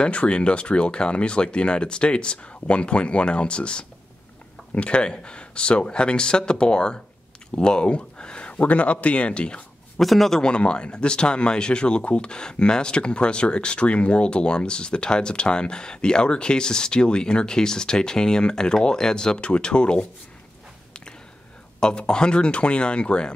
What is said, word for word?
century industrial economies like the United States, one point one ounces. Okay, so having set the bar low, we're going to up the ante with another one of mine. This time my Jaeger-LeCoultre Master Compressor Extreme World Alarm. This is the Tides of Time. The outer case is steel, the inner case is titanium, and it all adds up to a total of one hundred twenty-nine grams.